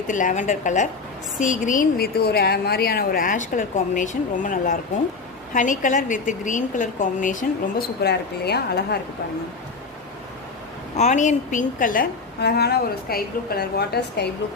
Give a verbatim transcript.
With lavender colour, C green with ஒரு மாதிரியான ஒரு ஆஷ் கலர் காம்பினேஷன் ரொம்ப நல்லாயிருக்கும். Honey colour with green colour combination ரொம்ப சூப்பராக இருக்குது இல்லையா, அழகாக இருக்குது பாருங்கள். ஆனியன் பிங்க் கலர், அழகான ஒரு sky blue colour, water sky blue